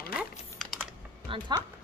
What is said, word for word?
walnuts on top.